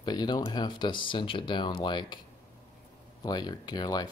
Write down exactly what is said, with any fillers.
But you don't have to cinch it down like, like your, your life